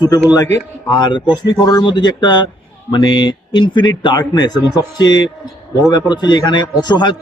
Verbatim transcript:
Suitable লাগে। আর cosmic হররের মধ্যে যে একটা মানে ইনফিনিট ডার্কনেস এবং সবচেয়ে বড় ব্যাপার হচ্ছে যে এখানে অসহায়